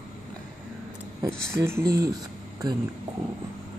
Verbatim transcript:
Actually, it's kind of cool.